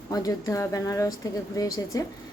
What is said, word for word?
অযোধ্যা বেনারস থেকে ঘুরে এসেছে।